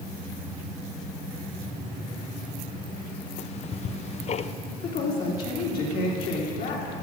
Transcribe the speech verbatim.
Because I changed, you can't change that.